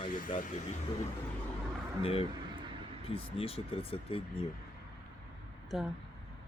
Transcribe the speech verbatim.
має дати відповідь не пізніше тридцяти днів. Так.